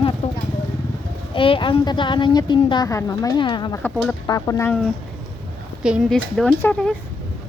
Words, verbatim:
Eh, ang dadaanan niya tindahan. Mamaya makapulot pa ako ng candies doon sa res.